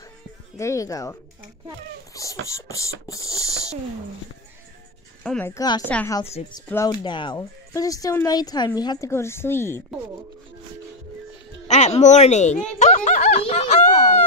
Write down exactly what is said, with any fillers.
There you go. Okay. Oh my gosh, that house exploded now. But it's still nighttime. We have to go to sleep. At morning.